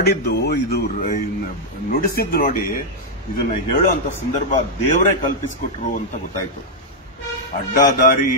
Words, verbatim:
ಮಾಡಿದ್ದು ಇದು ನುಡಿಸಿದ್ದು ನೋಡಿ ಇದನ್ನ ಹೇಳೋ ಅಂತ ಸಂದರ್ಭ ದೇವರೇ ಕಲ್ಪಿಸಿಕೊಟ್ರು ಅಂತ ಗೊತ್ತಾಯ್ತು. ಅಡ್ಡಾದಾರಿ